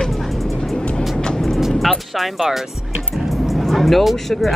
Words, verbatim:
Outshine bars. No sugar